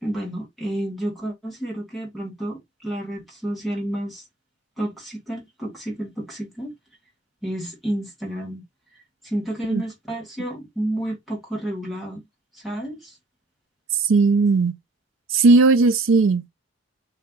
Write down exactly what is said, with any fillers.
Bueno, eh, yo considero que de pronto la red social más tóxica, tóxica, tóxica es Instagram. Siento que es un espacio muy poco regulado, ¿sabes? Sí, sí, oye, sí.